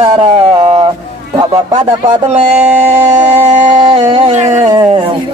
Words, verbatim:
तब पद पद में